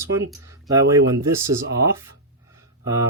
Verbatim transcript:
one. That way when this is off, uh,